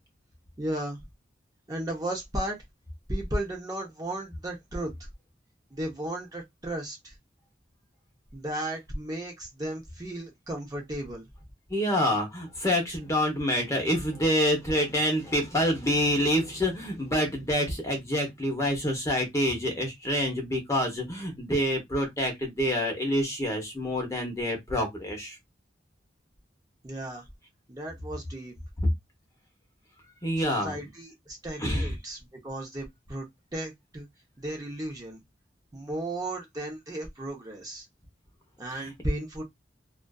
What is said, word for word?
Yeah, and the worst part, people do not want the truth, they want the trust that makes them feel comfortable. Yeah, facts don't matter if they threaten people beliefs, but that's exactly why society is strange because they protect their illusions more than their progress. Yeah, that was deep. Yeah, Society stagnates because they protect their illusion more than their progress. And painful,